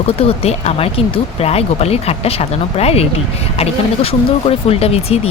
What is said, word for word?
করতে করতে আমার কিন্তু প্রায় গোপালের খাটটা সাজানো প্রায় রেডি। আর এখানে দেখো সুন্দর করে ফুলটা বিছিয়ে দিয়ে